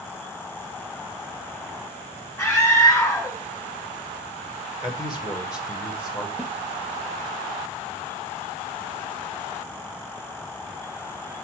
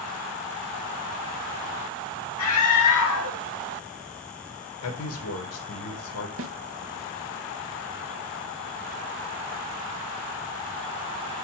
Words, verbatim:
At these words, the youth's heart